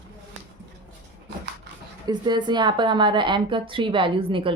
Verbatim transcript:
इस तरह से यहाँ पर हमारा m का थ्री वैल्यूज़ निकल